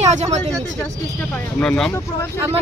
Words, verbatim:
আজ আমাদের জাস্টিসটা পাই। আপনার নাম?